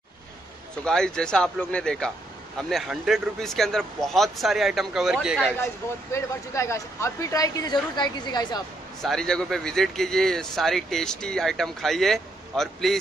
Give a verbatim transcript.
So guys जैसा आप लोग ने देखा हमने हंड्रेड रुपीज के अंदर बहुत सारे आइटम कवर किए गाइस, बहुत पेट भर चुका है गाइस। आप भी ट्राई कीजिए, जरूर ट्राई कीजिए गाइस। आप सारी जगहों पे विजिट कीजिए, सारी टेस्टी आइटम खाइए और प्लीज